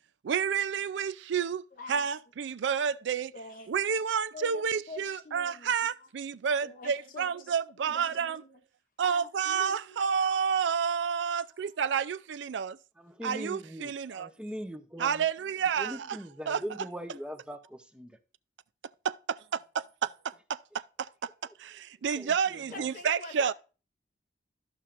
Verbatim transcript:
We really wish you happy birthday. We want to wish you a happy birthday from the bottom of our hearts. Crystal, are you feeling us? I'm feeling are you, you feeling us? I'm feeling you. God. Hallelujah. The only thing is that I don't know why you have backup singer. The joy is infectious.